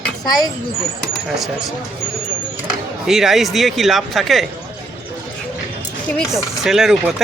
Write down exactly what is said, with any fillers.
Size বুঝে। আচ্ছা আচ্ছা, এই রাইস দিয়ে কি লাভ থাকে? সীমিত সেলের উপর।